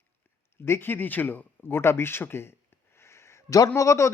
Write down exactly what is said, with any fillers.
দেখিয়ে দিয়েছিল গোটা বিশ্বকে। জন্মগত